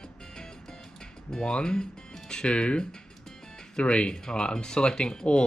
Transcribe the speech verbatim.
One, two, three. Alright, I'm selecting all.